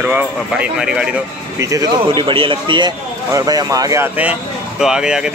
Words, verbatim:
और भाई हमारी गाड़ी तो पीछे से तो पूरी बढ़िया लगती है। और भाई हम आगे आते हैं तो आगे जाके